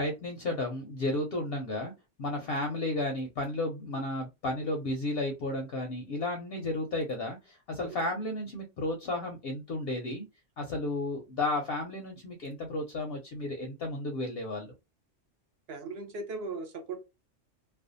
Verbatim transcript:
ప్రయత్నించడం జరుగుతూ ఉండంగా మన ఫ్యామిలీ గానీ, పనిలో మన పనిలో బిజీలో అయిపోవడం కానీ, ఇలా అన్నీ జరుగుతాయి కదా! అసలు ఫ్యామిలీ నుంచి మీకు ప్రోత్సాహం ఎంతుండేది? అసలు దా ఫ్యామిలీ నుంచి మీకు ఎంత ప్రోత్సాహం వచ్చి మీరు ఎంత ముందుకు వెళ్ళేవాళ్ళు? Family నుంచయితే support